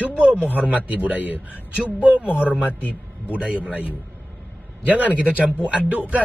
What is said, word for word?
Cuba menghormati budaya. Cuba menghormati budaya Melayu. Jangan kita campur adukkan.